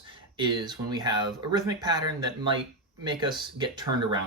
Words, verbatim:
is when we have a rhythmic pattern that might make us get turned around